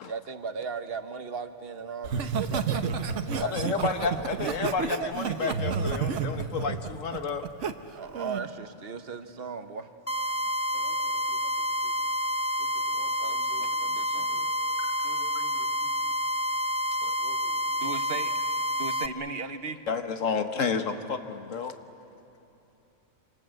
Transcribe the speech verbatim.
You gotta think about it, they already got money locked in and all. I think everybody got, I think everybody got their money back there, so they only, they only put like two hundred up. Oh, that shit still set in stone, boy. Do it say, do it say mini L E D? I think this long change on fucking belt.